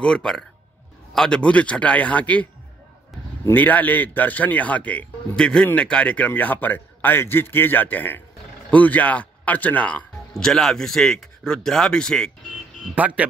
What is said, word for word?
गोर पर अद्भुत छटा यहाँ की, निराले दर्शन यहाँ के, विभिन्न कार्यक्रम यहाँ पर आयोजित किए जाते हैं। पूजा अर्चना, जलाभिषेक, रुद्राभिषेक, भक्त